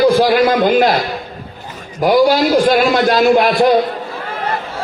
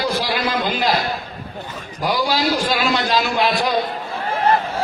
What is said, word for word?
शरणमा भन्दा भगवानको शरणमा जानु भएको छ।